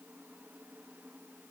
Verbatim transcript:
(no speech)